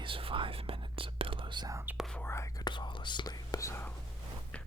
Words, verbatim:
these five minutes of pillow sounds before I could fall asleep, so